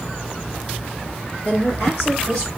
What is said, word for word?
Then her accent is